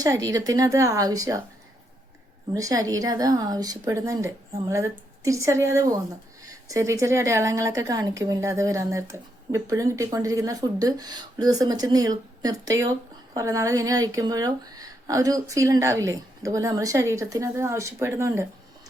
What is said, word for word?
ശരീരത്തിന് അത് ആവശ്യമാണ്. നമ്മുടെ ശരീരം അത് ആവശ്യപ്പെടുന്നുണ്ട്. നമ്മളത് തിരിച്ചറിയാതെ പോകുന്നു. ചെറിയ ചെറിയ അടയാളങ്ങളൊക്കെ കാണിക്കുമില്ല അത് വരാൻ നേരത്ത്. എപ്പോഴും കിട്ടിക്കൊണ്ടിരിക്കുന്ന ഫുഡ് ഒരു ദിവസം വെച്ച് നീൾ നിർത്തയോ കുറേ നാൾ കഴിഞ്ഞ് കഴിക്കുമ്പോഴോ ആ ഒരു ഫീൽ ഉണ്ടാവില്ലേ? അതുപോലെ നമ്മുടെ ശരീരത്തിന് അത് ആവശ്യപ്പെടുന്നുണ്ട്.